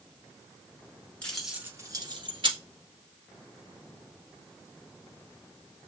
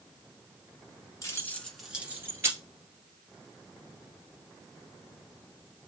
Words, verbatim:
(no speech)